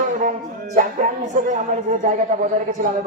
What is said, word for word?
এবং চ্যাম্পিয়ন হিসেবে আমরা যে জায়গাটা বজায় রেখেছিলাম।